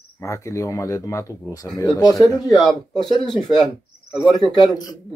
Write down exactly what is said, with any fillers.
Mas aquele homem ali é do Mato Grosso. É melhor. Ele pode ser do diabo, pode ser dos infernos. Agora que eu quero